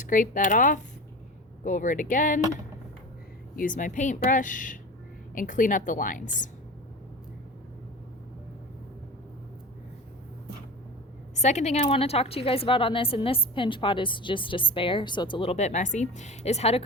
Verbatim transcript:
scrape that off, go over it again, use my paintbrush, and clean up the lines. Second thing I want to talk to you guys about on this, and this pinch pot is just a spare, so it's a little bit messy, is how to